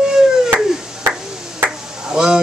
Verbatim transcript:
Wow.